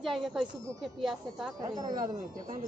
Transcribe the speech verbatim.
जाएंगे कैसे भूखे प्यासे का करेंगे।